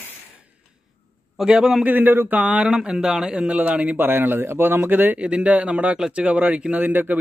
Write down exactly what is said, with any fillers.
Okay, അപ്പോൾ നമുക്ക് ഇതിൻ്റെ ഒരു കാരണം എന്താണ് എന്നുള്ളതാണ് ഇനി പറയാനുള്ളത്. അപ്പോൾ നമുക്കിത് ഇതിൻ്റെ നമ്മുടെ ക്ലച്ച് കവർ അഴിക്കുന്നതിൻ്റെ ഒക്കെ